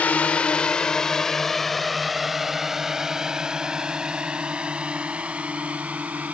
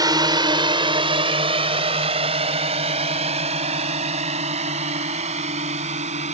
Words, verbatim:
(no speech)